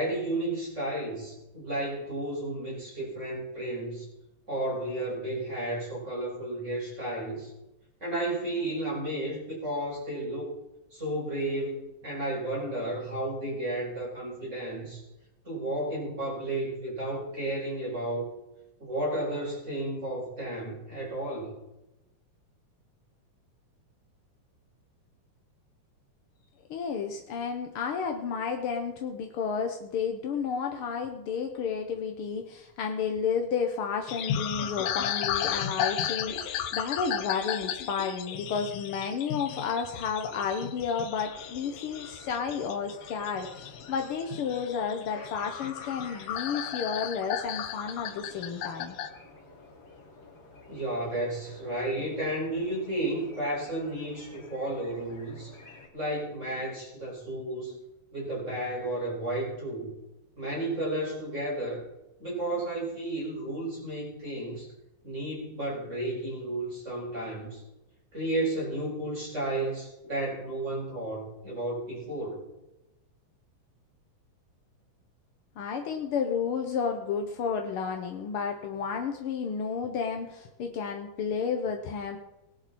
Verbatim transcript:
Very unique styles, like those who mix different prints or wear big hats or colorful hairstyles. And I feel amazed because they look so brave, and I wonder how they get the confidence to walk in public without caring about what others think of them at all. Yes, and I admire them too because they do not hide their creativity and they live their fashion dreams openly. And I feel that is very inspiring because many of us have idea but we feel shy or scared. But they shows us that fashions can be fearless and fun at the same time. Yeah, that's right. And do you think fashion needs to follow rules like match the shoes with a bag or avoid two many colors together? Because I feel rules make things neat, but breaking rules sometimes creates a new cool styles that no one thought about before. I think the rules are good for learning, but once we know them, we can play with them